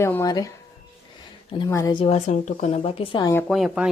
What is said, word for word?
અમારે અને મારે જે વાસણ ટૂંકોના બાકી છે અહીંયા કોઈ પાણી